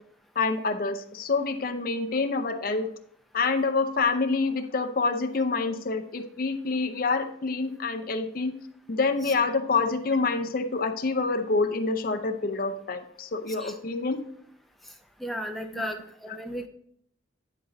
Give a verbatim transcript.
and others, so we can maintain our health and our family with a positive mindset. If we cle- we are clean and healthy, then we have the positive mindset to achieve our goal in the shorter period of time. So your opinion? Yeah, like uh, when we